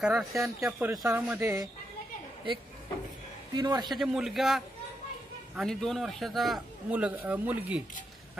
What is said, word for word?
कराडच्या परिसरामध्ये एक तीन वर्षाचा मुलगा आणि दोन वर्षाचा मुलगा मुलगी